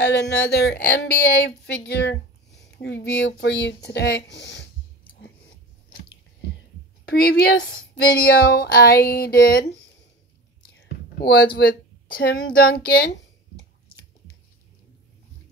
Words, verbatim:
Had another N B A figure review for you today. Previous video I did was with Tim Duncan.